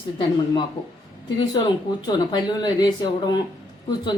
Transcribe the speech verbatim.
అనమాట. మాకు తినేసోళ్ళం కూర్చొని పల్లెల్లో రేసి ఇవ్వడం కూర్చొని